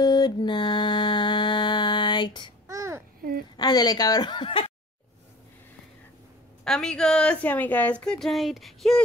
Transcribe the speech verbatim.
Good night. Mm. Ándale, cabrón. Amigos y amigas, good night. Here's